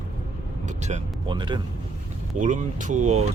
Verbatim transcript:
무튼 오늘은 오름 투어